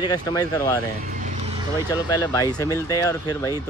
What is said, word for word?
Customise करवा रहे हैं। तो भाई चलो पहले भाई से मिलते हैं और फिर भाई